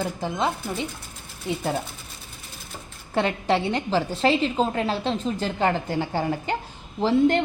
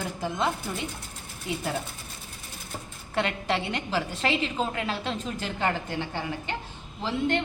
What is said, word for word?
ಬರುತ್ತಲ್ವಾ ನೋಡಿ, ಈ ಥರ ಕರೆಕ್ಟಾಗಿಯೇ ಬರುತ್ತೆ. ಸ್ಟ್ರೈಟ್ ಇಟ್ಕೊಂಡ್ಬಿಟ್ರೆ ಏನಾಗುತ್ತೆ, ಒಂಚೂರು ಜರ್ಕಾಡುತ್ತೆ ಅನ್ನೋ ಕಾರಣಕ್ಕೆ ಒಂದೇ